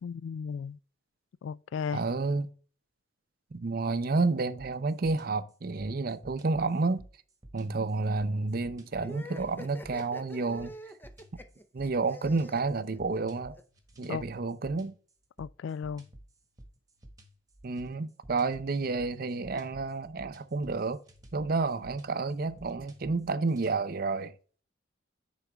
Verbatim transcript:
Ừ. Ok. Ừ, mà nhớ đem theo mấy cái hộp vậy với lại túi chống ẩm á. Thường thường là đêm chở đúng cái độ ẩm nó cao, nó vô nó vô ống kính một cái là bị bụi luôn á, dễ bị hư ống kính lắm. Ok luôn. Ừ. Rồi đi về thì ăn ờ, ăn sao cũng được, lúc đó khoảng cỡ giấc ngủ chín tám chín giờ vậy rồi.